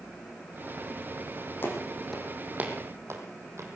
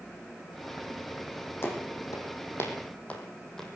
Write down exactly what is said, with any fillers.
(no speech)